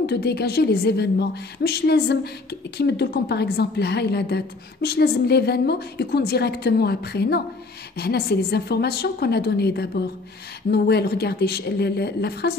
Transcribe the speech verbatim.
de dégager les événements. مش لازم كي مدوا لكم par exemple هاي la date. مش لازم l'événement يكون directement après. Non. هنا c'est les informations qu'on a données d'abord. Noël, regardez la phrase